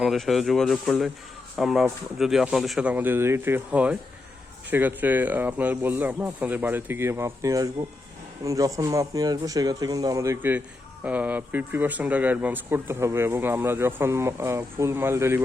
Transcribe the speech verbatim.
আমাদের সাথে যোগাযোগ করলে আমরা যদি আপনাদের সাথে আমাদের রেটে হয় সেক্ষেত্রে আপনাদের বললে আমরা আপনাদের বাড়িতে গিয়ে মাপ নিয়ে আসবো এবং যখন মাপ নিয়ে আসবো সেক্ষেত্রে কিন্তু আমাদেরকে ফিফটি পার্সেন্ট টাকা অ্যাডভান্স করতে হবে এবং আমরা যখন ফুল মাল ডেলিভারি